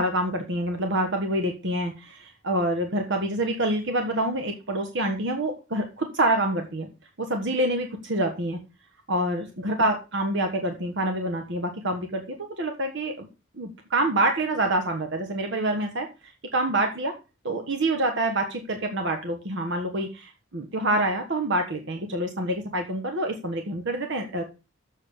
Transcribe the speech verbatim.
काम करती हैं कि मतलब बाहर का भी वही देखती हैं और घर का भी। जैसे अभी कल की बात बताऊँ मैं, एक पड़ोस की आंटी हैं, वो घर खुद सारा काम करती हैं। वो सब्ज़ी लेने भी खुद से जाती हैं और घर का काम भी आके करती हैं, खाना भी बनाती हैं, बाकी काम भी करती हैं। तो मुझे लगता है कि काम बाँट लेना ज़्यादा आसान रहता है। जैसे मेरे परिवार में ऐसा है कि काम बाँट लिया तो ईज़ी हो जाता है, बातचीत करके अपना बाँट लो कि हाँ, मान लो कोई त्योहार आया तो हम बाँट लेते हैं कि चलो इस कमरे की सफाई तुम कर दो, इस कमरे की हम कर देते हैं। अ